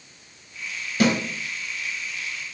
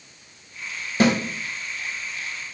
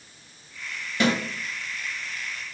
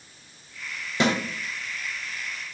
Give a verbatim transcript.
(no speech)